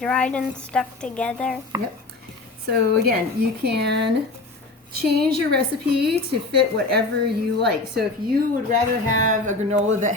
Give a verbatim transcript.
dried and stuck together. Yep. So again, you can change your recipe to fit whatever you like. So if you would rather have a granola that